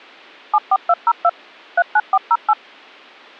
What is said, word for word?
(no speech)